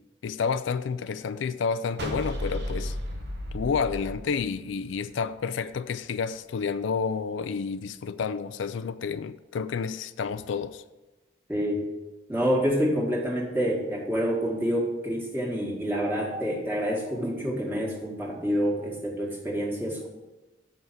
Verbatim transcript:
está bastante interesante y está bastante bueno, pero pues tú adelante y, y- y está perfecto que sigas estudiando y disfrutando. O sea, eso es lo que creo que necesitamos todos. Sí, no, yo estoy completamente de acuerdo contigo, Cristian, y, y la verdad te, te agradezco mucho que me hayas compartido este, tu experiencia